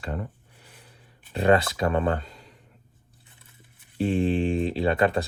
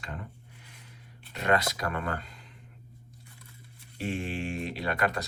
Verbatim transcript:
¿no? Rasca mamá. Y, y la carta